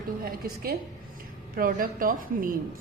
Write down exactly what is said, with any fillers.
To है किसके, product of mean.